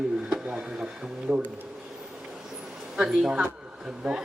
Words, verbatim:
ที่ได้กับน้องรุ่นสวัสดีค่ะ